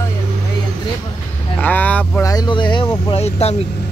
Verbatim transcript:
Ah, por ahí lo dejemos, por ahí está mi